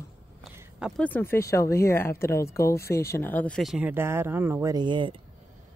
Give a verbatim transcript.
I put some fish over here after those goldfish and the other fish in here died. I don't know where they at.